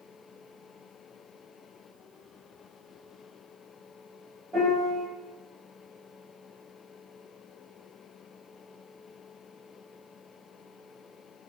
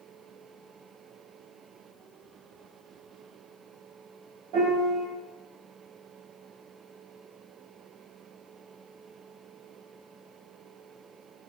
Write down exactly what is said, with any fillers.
(no speech)